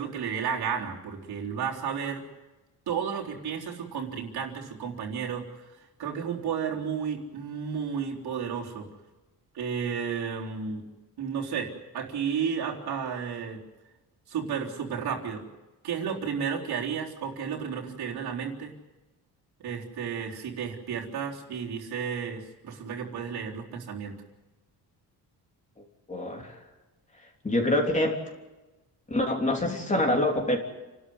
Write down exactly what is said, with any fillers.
que le dé la gana, porque él va a saber todo lo que piensa sus contrincantes, sus compañeros. Creo que es un poder muy, muy poderoso. Eh, no sé, aquí a, a, eh, súper, súper rápido. ¿Qué es lo primero que harías o qué es lo primero que se te viene a la mente este, si te despiertas y dices, resulta que puedes leer los pensamientos? Buah. Yo creo que, no, no sé si sonará loco, pero